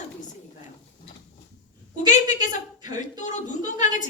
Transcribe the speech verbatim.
하고 있으니까요. 고객님들께서 별도로 눈 건강을